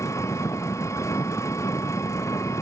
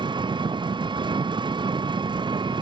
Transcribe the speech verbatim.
(no speech)